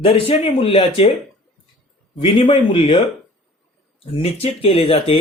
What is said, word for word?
दर्शनी मूल्याचे विनिमय मूल्य निश्चित केले जाते